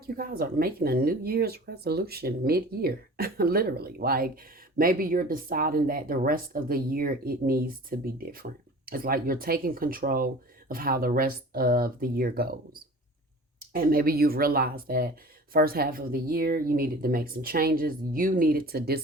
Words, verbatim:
you guys are making a New Year's resolution mid-year, literally. Like, maybe you're deciding that the rest of the year, it needs to be different. It's like you're taking control of how the rest of the year goes. And maybe you've realized that first half of the year, you needed to make some changes. You needed to dis